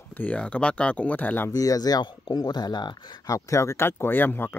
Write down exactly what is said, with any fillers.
thì các bác cũng có thể làm video, cũng có thể là học theo cái cách của em, hoặc